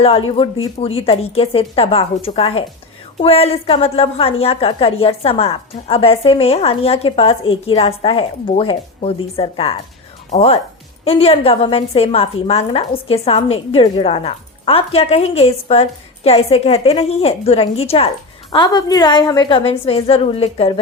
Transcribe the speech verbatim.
बॉलीवुड भी पूरी तरीके से तबाह हो चुका है। वेल इसका मतलब हानिया का करियर समाप्त। अब ऐसे में हानिया के पास एक ही रास्ता है, वो है मोदी सरकार और इंडियन गवर्नमेंट से माफी मांगना, उसके सामने गिड़गिड़ाना। आप क्या कहेंगे इस पर? क्या इसे कहते नहीं है दुरंगी चाल? आप अपनी राय हमें कमेंट्स में जरूर लिख कर